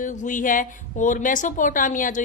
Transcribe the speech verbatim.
हुई है। और मेसोपोटामिया जो